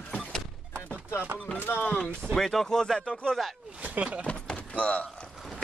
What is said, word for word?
At the top of my lungs. Wait, don't close that, don't close that.